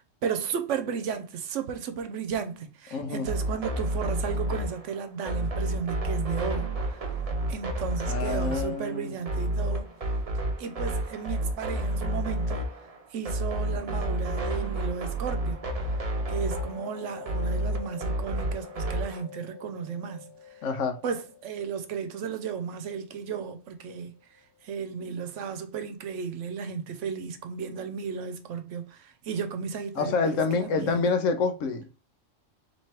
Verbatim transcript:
pero súper brillante, súper, súper brillante. Ujú. Entonces cuando tú forras algo con esa tela, da la impresión de que es de oro. Entonces quedó súper Ah, brillante y todo. Y pues en mi expareja en su momento hizo la armadura de Milo de Scorpio, que es como la, una de las más icónicas, pues que la gente reconoce más. ajá. Pues eh, los créditos se los llevó más él que yo, porque el Milo estaba súper increíble, la gente feliz con viendo al Milo de Scorpio y yo con mi O sea, él Sagitarius, que también, él también también hacía cosplay.